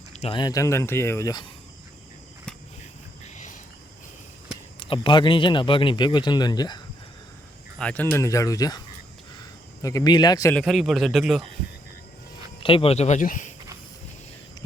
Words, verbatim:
અહીંયા ચંદન થઈ આવ્યો જો. અભાગણી છે ને, અભાગણી ભેગો ચંદન છે. આ ચંદનનું ઝાડું છે. તો કે બી લાગશે એટલે ખરી પડશે, ઢગલો થઈ પડશે પાછું.